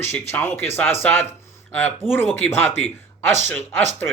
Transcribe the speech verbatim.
शिक्षाओं के साथ साथ पूर्व की भांति अस्त्र अस्त्र